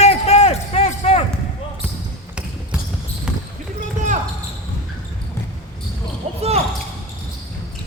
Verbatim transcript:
없어!